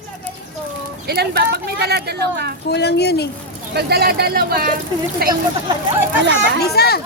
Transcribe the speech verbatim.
Ilan ba? Pag may dala-dalawa. Kulang yun eh. Pag dala-dalawa. Sa inyo. Wala ba? Lisa!